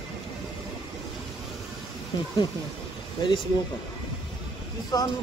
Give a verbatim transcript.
Very slow. This one